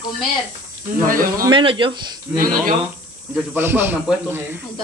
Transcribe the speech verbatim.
Comer. No, yo no. Menos yo. Menos yo. Yo chupo los huevos me han puesto.